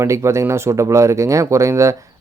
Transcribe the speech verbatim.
வண்டிக்கு பார்த்தீங்கன்னா சூட்டபுளாக இருக்குங்க. குறைந்த